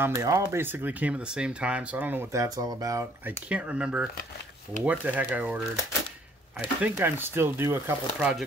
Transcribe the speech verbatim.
Um, they all basically came at the same time, so I don't know what that's all about. I can't remember what the heck I ordered. I think I'm still due a couple projects